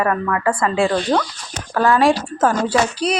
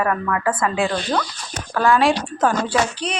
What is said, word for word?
అన్నమాట సండే రోజు. అలానే తనుజకి